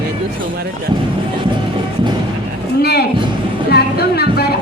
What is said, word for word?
Next, platform number